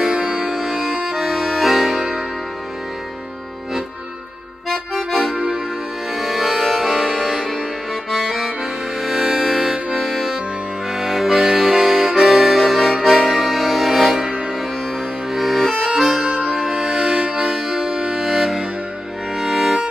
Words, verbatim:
(no speech)